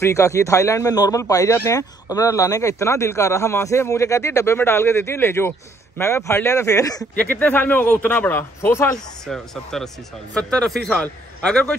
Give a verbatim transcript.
Africa की, Thailand में normal पाए जाते हैं। और मेरा लाने का इतना दिल कर रहा वहाँ से, मुझे कहती है डब्बे में डाल के देती हूँ ले जाओ, मैं फाड़ लिया था। फिर ये कितने साल में होगा उतना बड़ा? सौ साल, सत्तर अस्सी साल, सत्तर अस्सी साल। अगर कोई